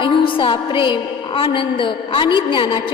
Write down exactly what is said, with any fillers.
अहिंसा, प्रेम, आनंद आणि ज्ञानाचे